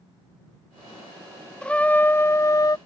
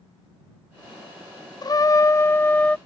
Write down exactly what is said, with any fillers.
(no speech)